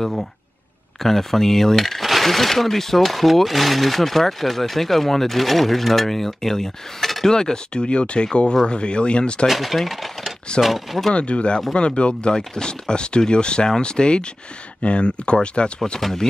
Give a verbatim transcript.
Little kind of funny alien. This is going to be so cool in the amusement park because I think I want to do... Oh, here's another alien. Do like a studio takeover of aliens type of thing. So we're going to do that. We're going to build like the, a studio sound stage. And of course, that's what's going to be